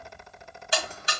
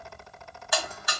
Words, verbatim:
(no speech)